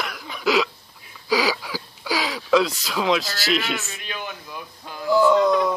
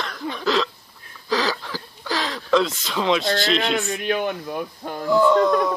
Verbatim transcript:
That's so much cheese. I ran a video on both phones. Oh.